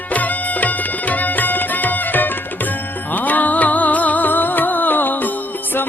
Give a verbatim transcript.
(no speech)